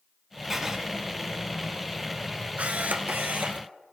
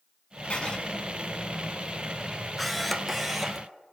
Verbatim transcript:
(no speech)